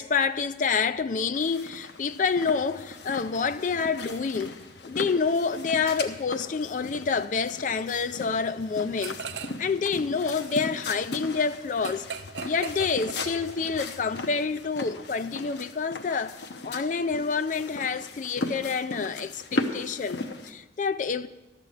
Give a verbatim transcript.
part is that many people know uh, what they are doing. They know they are posting only the best angles or moments, and they know they are hiding their flaws, yet they still feel compelled to continue because the online environment has created an uh, expectation that ev-